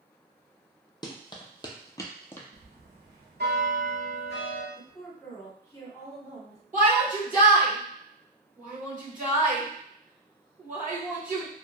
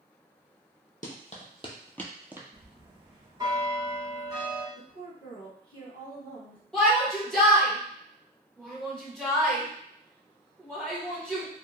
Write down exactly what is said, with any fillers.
poor girl, here all alone. Why won't you die? Why won't you die? Why won't you